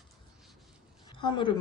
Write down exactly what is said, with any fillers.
Hamurumu